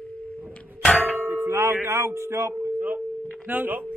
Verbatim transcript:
It's loud, out, stop. Stop. No. Stop.